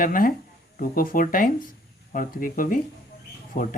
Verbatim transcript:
करना है, टू को फोर टाइम्स और थ्री को भी फोर टाइम्स।